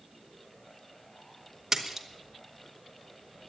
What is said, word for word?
(no speech)